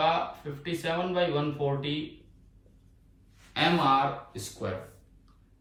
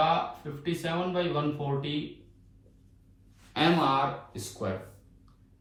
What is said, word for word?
fifty-seven by one forty m r square.